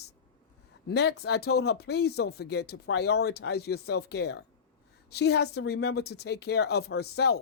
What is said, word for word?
Next, I told her, please don't forget to prioritize your self-care. She has to remember to take care of herself.